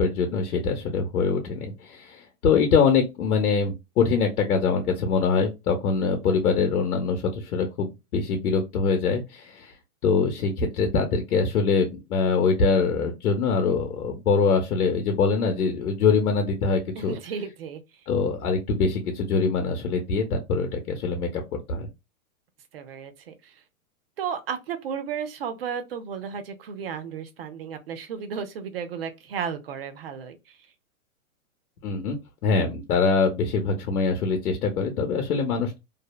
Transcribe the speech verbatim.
এর জন্য সেটা আসলে হয়ে ওঠেনি। তো এইটা অনেক মানে কঠিন একটা কাজ আমার কাছে মনে হয়। তখন আ পরিবারের অন্যান্য সদস্যরা খুব বেশি বিরক্ত হয়ে যায়। তো সেই ক্ষেত্রে তাদেরকে আসলে আ ওইটার জন্য আরো বড় আসলে ওই যে বলে না যে জরিমানা দিতে হয় কিছু। জি, জি। তো আরেকটু বেশি কিছু জরিমানা আসলে দিয়ে তারপরে ওটাকে আসলে মেকআপ করতে হয়। বুঝতে পেরেছি। তো আপনার পরিবারের সবাই তো মনে হয় যে খুবই আন্ডারস্ট্যান্ডিং। আপনার সুবিধা অসুবিধাগুলা খেয়াল করে ভালোই। হুম, হুম। হ্যাঁ, তারা বেশিরভাগ সময় আসলে চেষ্টা করে। তবে আসলে মানুষ